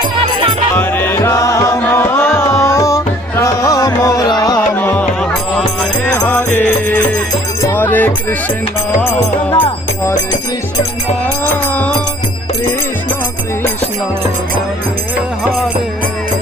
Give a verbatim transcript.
Hare Rama, Rama Rama, Hare Hare, Hare Krishna, Hare Krishna, Krishna Krishna, Hare Hare.